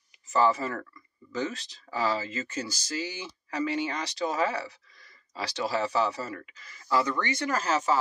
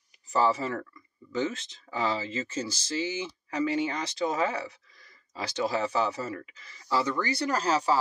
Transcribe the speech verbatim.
five hundred boost, uh, you can see how many I still have. I still have five hundred. Uh, the reason I have five